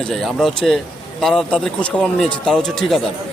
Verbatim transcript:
যাই আমরা হচ্ছে তারা তাদের খোঁজখবর নিয়েছি, তারা হচ্ছে ঠিকাদার।